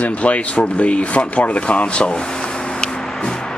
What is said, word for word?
in place for the front part of the console.